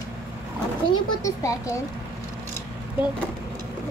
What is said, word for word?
Can you put this back in? Nope.